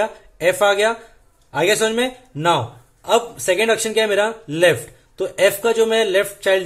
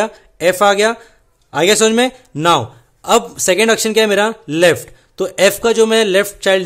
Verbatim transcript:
F आ गया, आ गया समझ में। नाउ अब सेकेंड ऑप्शन क्या है मेरा, लेफ्ट, तो एफ का जो मैं लेफ्ट चाइल्ड